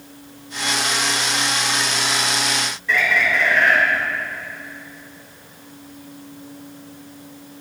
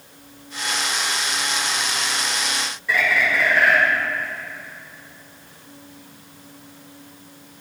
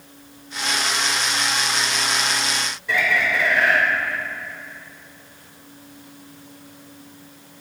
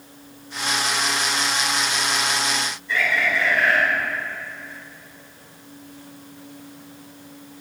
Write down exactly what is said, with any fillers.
(no speech)